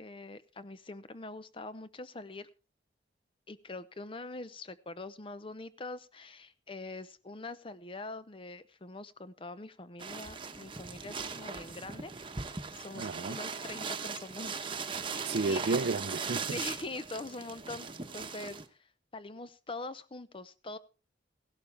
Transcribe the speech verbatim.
Eh, a mí siempre me ha gustado mucho salir y creo que uno de mis recuerdos más bonitos es una salida donde fuimos con toda mi familia. Mi familia es como bien grande, somos Ajá. unas treinta personas Sí, es bien y grande. sí, somos un montón. Entonces salimos todos juntos, todos